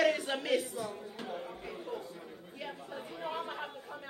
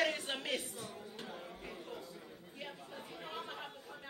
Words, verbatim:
There is a missing. Yeah, because you know I'm going to have to come out.